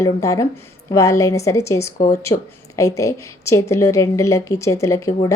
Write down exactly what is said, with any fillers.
ఉంటారో వాళ్ళైనా సరే చేసుకోవచ్చు. అయితే చేతులు రెండులకి చేతులకి కూడా